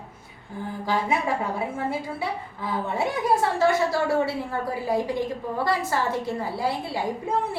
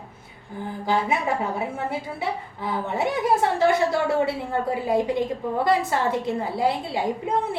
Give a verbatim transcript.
കാരണം ഇവിടെ ഫ്ലവറിങ് വന്നിട്ടുണ്ട്. വളരെയധികം സന്തോഷത്തോടു കൂടി നിങ്ങൾക്കൊരു ലൈഫിലേക്ക് പോകാൻ സാധിക്കുന്നു. അല്ലെങ്കിൽ ലൈഫ് ലോങ്